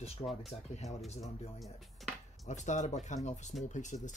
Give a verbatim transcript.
describe exactly how it is that I'm doing it. I've started by cutting off a small piece of the